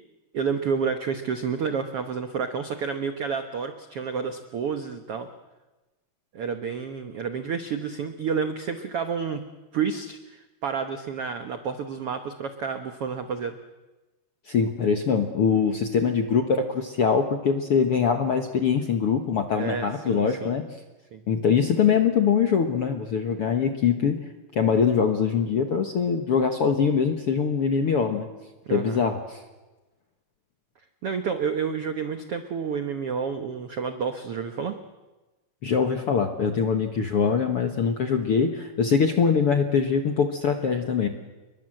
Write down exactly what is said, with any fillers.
Eu lembro que meu boneco tinha uma skill assim, muito legal que ficava fazendo furacão, só que era meio que aleatório, porque tinha um negócio das poses e tal. Era bem, era bem divertido, assim. E eu lembro que sempre ficava um priest parado assim na, na porta dos mapas pra ficar bufando a rapaziada. Sim, era isso mesmo. O sistema de grupo era crucial porque você ganhava mais experiência em grupo, matava mais É, rápido, sim, lógico, sim, né? sim. Então isso também é muito bom em jogo, né? Você jogar em equipe, que a maioria dos jogos hoje em dia é pra você jogar sozinho mesmo que seja um M M O, né? Que é Aham. bizarro. Não, então, eu, eu joguei muito tempo M M O, um chamado Dofus, já ouviu falar? Já ouvi falar. Eu tenho um amigo que joga, mas eu nunca joguei. Eu sei que é tipo um MMORPG com um pouco de estratégia também.